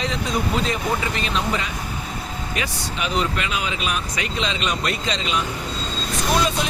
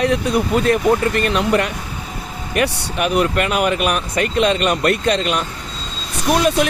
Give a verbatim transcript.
ஆயுதத்துக்கு பூஜையை போட்டிருப்பீங்கன்னு நம்புகிறேன். எஸ், அது ஒரு பேனாவாக இருக்கலாம், சைக்கிளாக இருக்கலாம், பைக்காக இருக்கலாம். ஸ்கூலில் சொல்லி